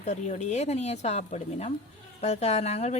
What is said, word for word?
கறியோடையே தனியாக சாப்பிடுமினம். அதுக்காக நாங்கள்